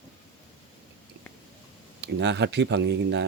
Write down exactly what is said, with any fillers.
na hati phangi na